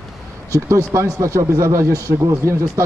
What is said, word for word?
Czy ktoś z Państwa chciałby zabrać jeszcze głos? Wiem, że